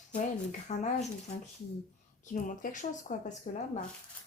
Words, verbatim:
ouais, les grammages, enfin, qui, qui nous montrent quelque chose, quoi. Parce que là, bah,